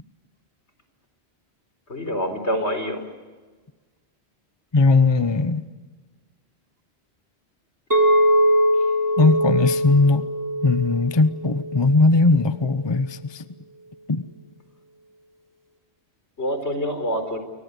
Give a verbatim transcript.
Poi ne vomita uma io. Nhum.なんかね、そんな、うん、テンポ、漫画で読んだ方が良さそう。ワートリはワートリ。